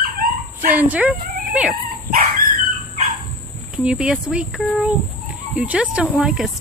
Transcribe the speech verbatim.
Ginger, come here. Can you be a sweet girl? You just don't like us